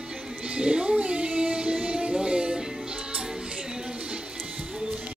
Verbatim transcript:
Eloy.